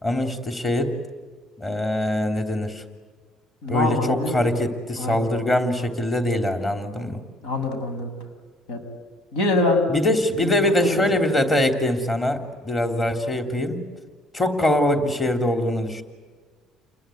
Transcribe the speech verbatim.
Ama işte şeye eee ne denir? Böyle çok Mahvolabilir. hareketli, Aynen. saldırgan bir şekilde değil yani, anladın mı? Anladım anladım. Ya, yine de ben Bir de bir de bir de şöyle bir detay ekleyeyim sana. Biraz daha şey yapayım. Çok kalabalık bir şehirde olduğunu düşün.